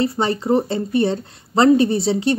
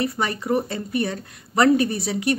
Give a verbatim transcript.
micro ampere one division की